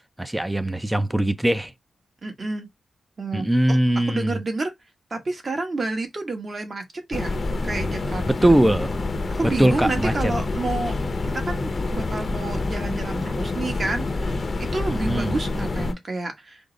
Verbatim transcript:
Nasi ayam, nasi campur gitu deh. Mhm. Oh oh, aku Mhm. denger-denger, tapi sekarang Bali itu udah mulai macet ya, kayak Jakarta. Betul. Aku Betul, bingung Kak, nanti macet. kalau mau kita kan bakal mau jalan-jalan terus nih kan, itu lebih bagus Mhm. ngapain tuh? Kayak